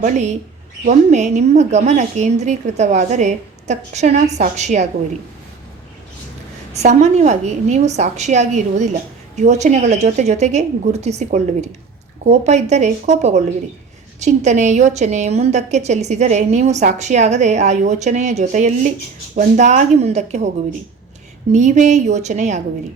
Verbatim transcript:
ಬಳಿ ಒಮ್ಮೆ ನಿಮ್ಮ ಗಮನ ಕೇಂದ್ರೀಕೃತವಾದರೆ ತಕ್ಷಣ ಸಾಕ್ಷಿಯಾಗುವಿರಿ. ಸಾಮಾನ್ಯವಾಗಿ ನೀವು ಸಾಕ್ಷಿಯಾಗಿ ಇರುವುದಿಲ್ಲ. ಯೋಚನೆಗಳ ಜೊತೆ ಜೊತೆಗೆ ಗುರುತಿಸಿಕೊಳ್ಳುವಿರಿ. ಕೋಪ ಇದ್ದರೆ ಕೋಪಗೊಳ್ಳುವಿರಿ. ಚಿಂತನೆ ಯೋಚನೆ ಮುಂದಕ್ಕೆ ಚಲಿಸಿದರೆ ನೀವು ಸಾಕ್ಷಿಯಾಗದೆ ಆ ಯೋಚನೆಯ ಜೊತೆಯಲ್ಲಿ ಒಂದಾಗಿ ಮುಂದಕ್ಕೆ ಹೋಗುವಿರಿ. ನೀವೇ ಯೋಚನೆಯಾಗುವಿರಿ.